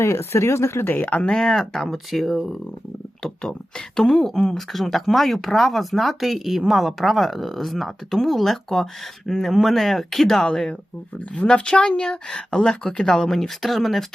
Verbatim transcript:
серйозних людей, а не там оці, тобто, тому, скажімо так, маю право знати і мала права знати. Тому легко мене кидали в навчання, легко кидали мені в мене в